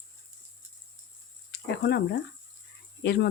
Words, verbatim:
এখন আমরা এর মধ্যে